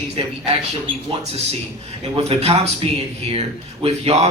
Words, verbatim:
that we actually want to see. And with the cops being here, with y'all